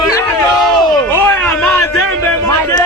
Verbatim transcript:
Oya mazembe mazembe.